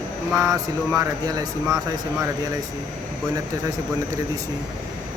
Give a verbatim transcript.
মা ছিল মারা দিয়ে লাইছি, মা চাইছে মারা দিয়ে লাইছি, বইনাতে চাইছে বইনাতে দিছি।